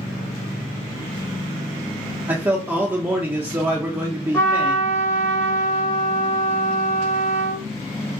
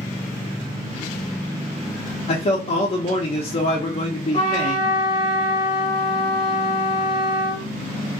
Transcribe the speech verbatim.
I felt all the morning as though I were going to be hanged.